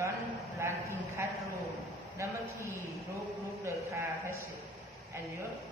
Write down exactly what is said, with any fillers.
Lanting Catalog, Namaki, Group Group the Car Passage, and your